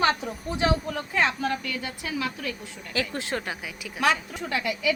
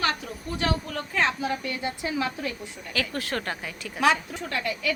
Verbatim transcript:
মাত্র পূজা উপলক্ষে আপনারা পেয়ে যাচ্ছেন মাত্র একুশশো টাকা একুশশো টাকায়। ঠিক আছে, মাত্র টাকায়।